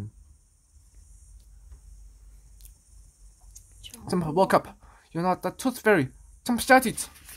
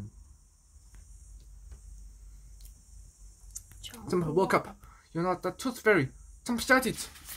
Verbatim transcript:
Jump, woke up. You're not the tooth fairy. Jump, shut it.